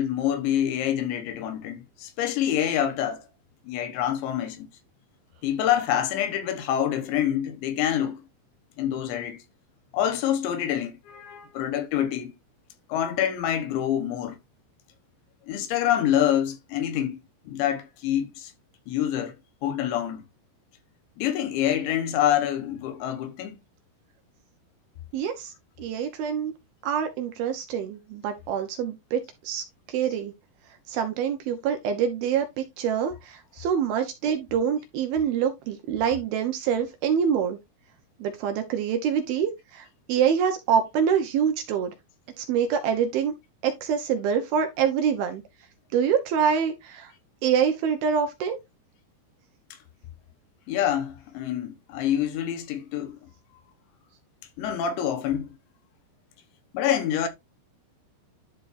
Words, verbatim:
more be A I generated content, especially A I avatars, A I transformations. People are fascinated with how different they can look in those edits. Also, storytelling, productivity, content might grow more. Instagram loves anything that keeps user hooked along. Do you think A I trends are a, go- a good thing? Yes, A I trends are interesting but also bit scary. Sometimes people edit their picture so much they don't even look like themselves anymore. But for the creativity, A I has opened a huge door. It's make a editing accessible for everyone. Do you try A I filter often? Yeah, I mean, I usually stick to, no, not too often, but I enjoy